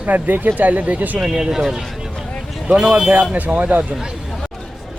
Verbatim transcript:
আপনারা দেখে চাইলে দেখে শুনে নিয়ে যেতে হবে। ধন্যবাদ ভাই আপনি সময় দেওয়ার জন্য।